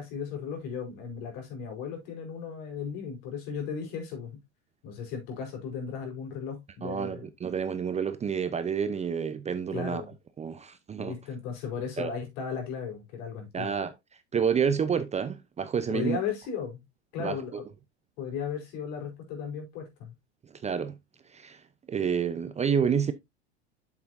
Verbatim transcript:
así de esos relojes. Yo, en la casa de mis abuelos tienen uno en el living, por eso yo te dije eso, po. No sé si en tu casa tú tendrás algún reloj No, no, de... no tenemos ningún reloj ni de pared, ni de péndulo, nada. Claro, Como- ¿viste? Entonces por eso Claro. ahí estaba la clave, po, que era algo antiguo. Ya, pero podría haber sido puerta, ¿eh? Bajo ese Podría mismo, haber sido, claro, lo- bajo, podría haber sido la respuesta también puesta. claro. Eh, oye, buenísimo.